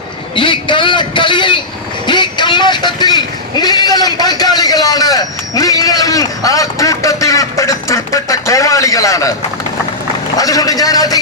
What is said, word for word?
ഈ കള്ളക്കളിയിൽ, ഈ കമ്മാട്ടത്തിൽ നിങ്ങളും പങ്കാളികളാണ്. നിങ്ങളും ആ കൂട്ടത്തിൽ ഉൾപ്പെടുത്തി ഉൾപ്പെട്ട കോമാളികളാണ്. അതുകൊണ്ട് ഞാൻ